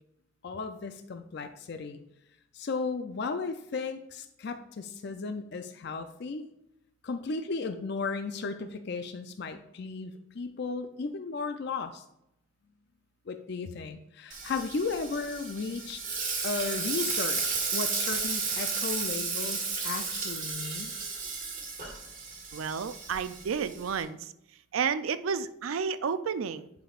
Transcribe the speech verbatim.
all this complexity. So while I think skepticism is healthy, completely ignoring certifications might leave people even more lost. What do you think? Have you ever reached uh, researched what certain eco labels actually mean? Well, I did once, and it was eye opening.